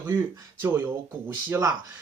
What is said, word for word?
域就有古希腊